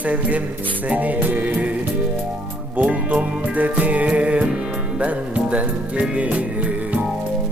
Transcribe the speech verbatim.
Sevdim seni, buldum dedim benden gelini.